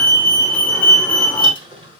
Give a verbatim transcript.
(no speech)